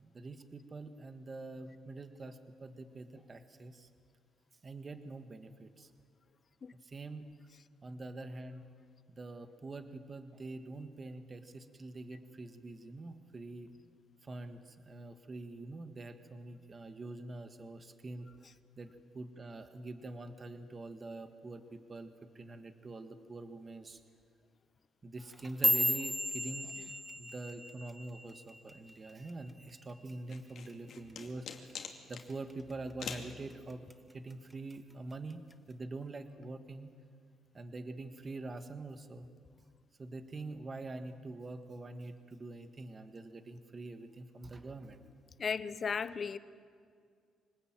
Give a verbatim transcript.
The rich people and the middle class people, they pay the taxes and get no benefits. Same on the other hand, the poor people, they don't pay any taxes till they get frisbees, you know, free funds, uh, free, you know, they have so many uh, yojanas or schemes that put uh, give them one thousand to all the poor people, fifteen hundred to all the poor women. These schemes are really killing the economy of also of India, you know, and stopping Indian from developing because the poor people are got habitat of getting free uh, money that they don't like working, and they're getting free ration also. So they think, why I need to work or I need to do anything? I'm just getting free everything from the government. Exactly.